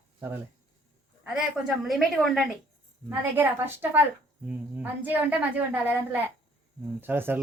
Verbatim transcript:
సరేలే అదే కొంచెం లిమిట్గా ఉండండి నా దగ్గర. ఫస్ట్ ఆఫ్ ఆల్ మంచిగా ఉంటే మంచిగా ఉండాలి, లేదంటే సరే సరే